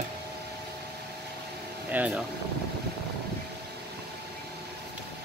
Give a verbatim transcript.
Ayan o.